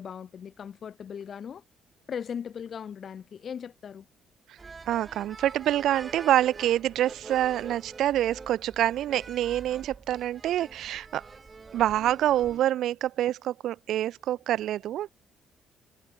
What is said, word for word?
బావుంటుంది? కంఫర్టబుల్‌గాను, ప్రెజెంటబుల్‌గా ఉండడానికి ఏం చెప్తారు? ఆ! కంఫర్టబుల్‌గా అంటే వాళ్ళకేది డ్రెస్ నచ్చితే అది వేసుకోవచ్చు. కానీ నే నేనేం చెప్తానంటే ఆహ్, బాగా ఓవర్ మేకప్ ఏసుకోకు ఏసుకోక్కర్లేదు.